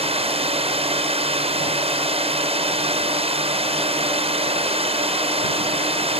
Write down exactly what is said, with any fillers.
(no speech)